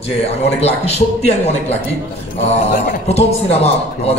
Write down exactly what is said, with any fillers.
যে আমি অনেক লাকি, সত্যি আমি অনেক লাকি। প্রথম সিনেমা আমাদের